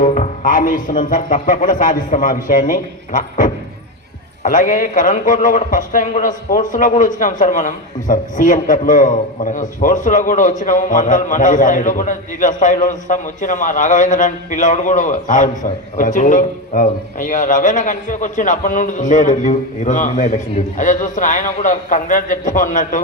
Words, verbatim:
హామీ ఇస్తున్నాం సార్, తప్పకుండా సాధిస్తాం ఆ విషయాన్ని. అలాగే కరణ్ కోట్ లో కూడా ఫస్ట్ టైం కూడా స్పోర్ట్స్ లో కూడా వచ్చినాం సార్ మనం. సార్ సీఎం కప్ లో మనకు స్పోర్ట్స్ లో కూడా వచ్చినాము, మండల మండల స్థాయిలో కూడా జిల్లా స్థాయిలో వచ్చినాము. ఆ రాఘవేంద్ర పిల్లవాడు కూడా వచ్చిండు. ఇక రవేనా కనిపించక వచ్చిండు అప్పటి నుండి అదే చూస్తున్నా. ఆయన కూడా కంగ్రాట్ చెప్తామన్నట్టు